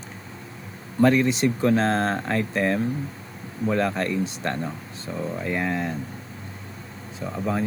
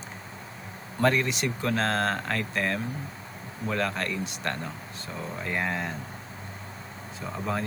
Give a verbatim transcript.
marireceive ko na item mula kay Insta, no? So, ayan. So, abangan